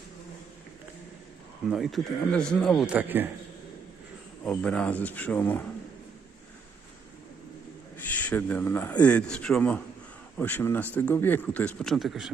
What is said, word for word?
No i tutaj mamy znowu takie obrazy z przełomu siedemnastego, z przełomu osiemnastego wieku. To jest początek osiemnastego